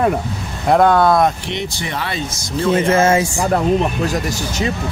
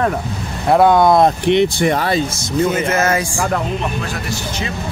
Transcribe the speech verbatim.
Era quinhentos reais, mil reais, reais, cada uma coisa desse tipo.